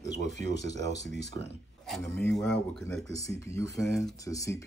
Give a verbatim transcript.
is what fuels this L C D screen. In the meanwhile, we'll connect the C P U fan to C P U.